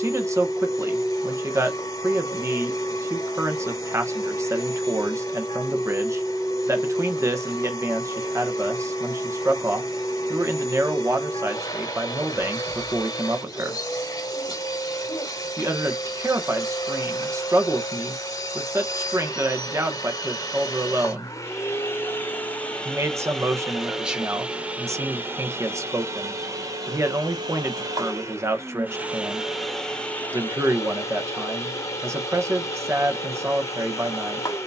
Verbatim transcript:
proceeded so quickly, when she got free of the two currents of passengers setting towards and from the bridge, that between this and the advance she had of us, when she struck off, we were in the narrow waterside state by Millbank before we came up with her. She uttered a terrified scream, and struggled with me with such strength that I doubt if I could have held her alone. He made some motion with his mouth, and seemed to think he had spoken, but he had only pointed to her with his outstretched hand. It was a dreary one at that time, as oppressive, sad, and solitary by night,